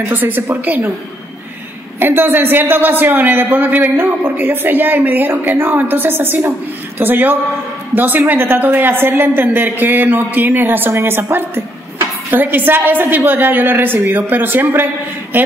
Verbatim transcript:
Entonces dice, ¿por qué no? Entonces en ciertas ocasiones después me escriben, no, porque yo fui allá y me dijeron que no, entonces así no. Entonces yo dócilmente trato de hacerle entender que no tiene razón en esa parte. Entonces quizás ese tipo de casos yo lo he recibido, pero siempre he